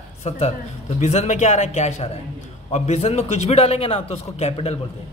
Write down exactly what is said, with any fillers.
सत्तर। तो बिजनेस में क्या आ रहा है, कैश आ रहा है, और बिजनेस में कुछ भी डालेंगे ना तो उसको कैपिटल बोलते हैं।